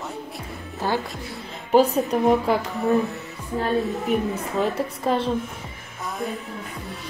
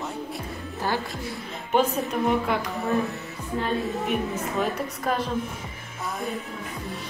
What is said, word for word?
Так, после того, как мы знали любимый слой, так скажем,